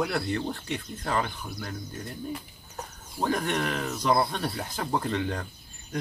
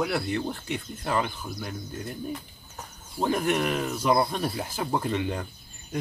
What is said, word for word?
ولا ذي واش كيف كيف غير الخدمه نديرني ولا زرفنا في الحساب وكل